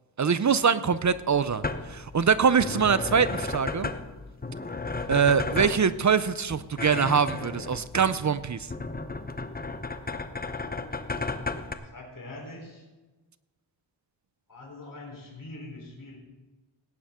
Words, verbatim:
Also ich muss sagen, komplett Outer. Und da komme ich zu meiner zweiten Frage. Äh, welche Teufelsfrucht du gerne haben würdest aus ganz One Piece? Sag dir ehrlich, oh, das ist auch eine schwierige, schwierige.